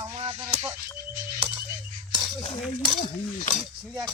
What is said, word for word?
আমার